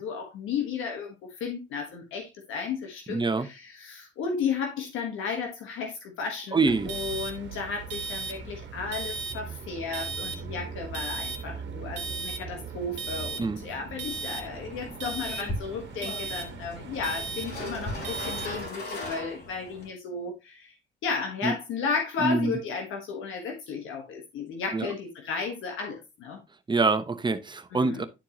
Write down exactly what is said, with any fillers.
so auch nie wieder irgendwo finden, also ein echtes Einzelstück. Ja. Und die habe ich dann leider zu heiß gewaschen Ui. und da hat sich dann wirklich alles verfärbt und die Jacke war einfach nur, also eine Katastrophe. Und hm. ja, wenn ich da jetzt noch mal dran zurückdenke, dann ähm, ja, bin ich immer noch ein bisschen demütig, weil, weil die mir so ja, am Herzen lag quasi Mhm. und die einfach so unersetzlich auch ist. Diese Jacke, Ja. diese Reise, alles, ne? Ja, okay. Und äh, Mhm.